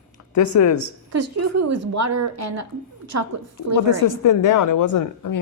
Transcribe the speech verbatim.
This is... Because Yoo-hoo is water and chocolate flavor. Well, this is thinned down. It wasn't, I mean,